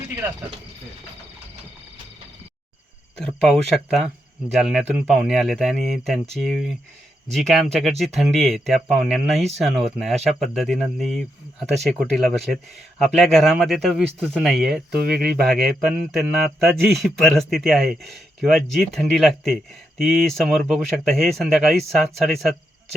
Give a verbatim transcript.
तिकडे असतात. तर पाहू शकता जालन्यातून पाहुणे आलेत आणि त्यांची जी काय आमच्याकडची थंडी आहे त्या पाहुण्यांनाही सहन होत नाही. अशा पद्धतीनं ती आता शेकोटीला बसलेत. आपल्या घरामध्ये तर विस्तूच नाही आहे, तो वेगळी भाग आहे, पण त्यांना आता जी परिस्थिती आहे किंवा जी थंडी लागते ती समोर बघू शकता. हे संध्याकाळी सात साडेसात